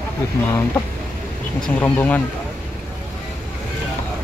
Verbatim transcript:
Wih, mantap, langsung rombongan.